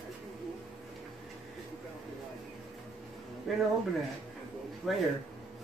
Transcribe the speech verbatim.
Where to open that? Right here.